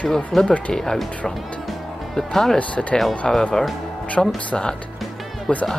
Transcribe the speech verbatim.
Statue of Liberty out front. The Paris Hotel, however, trumps that with a